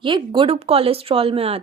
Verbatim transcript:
ये good cholesterol में आता है।